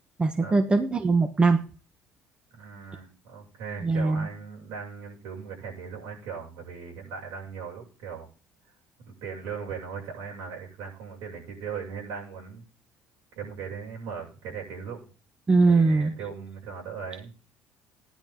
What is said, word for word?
là sẽ Dạ. tư tính theo một năm. À, ok, kiểu Yeah. anh đang nghiên cứu một cái thẻ tín dụng ấy, kiểu bởi vì hiện tại đang nhiều lúc kiểu tiền lương về nó hơi chậm ấy, mà lại đang không có tiền để chi tiêu thì nên đang muốn kiếm một cái đấy, mở cái thẻ tín dụng để Ừ. tiêu cho nó đỡ ấy.